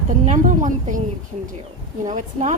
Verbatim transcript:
the number one thing you can do, you know, it's not